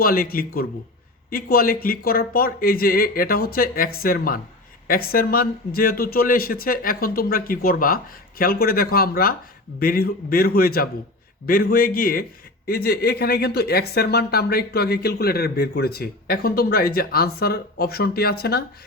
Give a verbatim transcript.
ইকুয়ালে click করব। ইকুয়ালে click করার পর এই যে এটা হচ্ছে এক্স এর মান, এক্স এর মান যেহেতু চলে এসেছে, এখন তোমরা কি করবা খেয়াল করে দেখো, আমরা বের বের হয়ে যাব। বের হয়ে গিয়ে এই যে এখানে কিন্তু এক্স এর মানটা আমরা একটু আগে ক্যালকুলেটরে বের করেছি। এখন তোমরা এই যে আনসার অপশনটি আছে না,